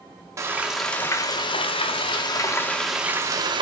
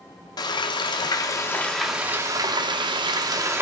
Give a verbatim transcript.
(no speech)